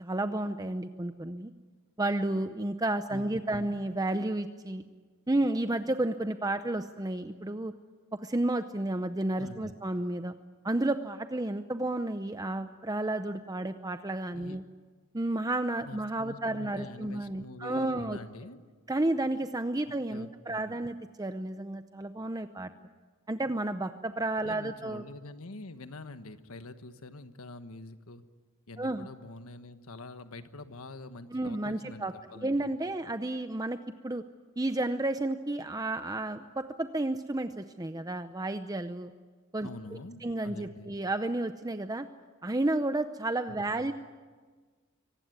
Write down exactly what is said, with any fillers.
చాలా బావుంటాయండి కొన్ని కొన్ని. వాళ్ళు ఇంకా సంగీతాన్ని వాల్యూ ఇచ్చి హ్మ్. ఈ మధ్య కొన్ని కొన్ని పాటలొస్తున్నాయి. ఇప్పుడు ఒక సినిమా వచ్చింది ఆ మధ్య ఓకే. 'నరసింహస్వామి' మీద. అందులో పాటలు ఎంత బావున్నాయి. ఆ ప్రహ్లాదుడు పాడే పాటలు గాని, ఏ హ్మ్. మహాన 'మహావతార్ 'నరసింహస్వామి' అంటే నరసింహ' యెస్ అని ఆ! మూవీదా అండి? వచ్చింది. కానీ దానికి సంగీతం ఓకే. ఎంత ఓకే. ప్రాధాన్యత ఇచ్చారు నిజంగా చాలా బావున్నాయి పాటలు. అంటే మన భక్త నేను ప్రహ్లాద్‌తో చూడలేదు గానీ విన్నానండి. ట్రైలర్ చూసాను. ఇంకా మ్యూజిక్కు ఇయన్నీ ఆ! కూడా బావున్నాయని చాలా బయట కూడా బాగా మంచి హ్మ్. టాక్ మంచి వచ్చిందండి టాక్. చెప్పాలంటే. ఏంటంటే అది మనకిప్పుడు ఈ జనరేషన్‌కి ఆహ్, ఆహ్, కొత్త కొత్త ఇన్‌స్ట్రుమెంట్స్ వచ్చినాయి గదా! వాయిద్యాలు కొంచెం అవును. మిక్సింగ్ అని అదే అండి. జెప్పి అవన్నీ వచ్చినాయి గదా! అయినా గూడా చాలా ఓకే. వాల్యూ